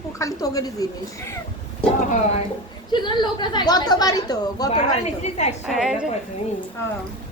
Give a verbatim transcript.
খালি তোগেরই জিনিস হয় সেজন্য লোকরা গতবারই তো গতবারই তো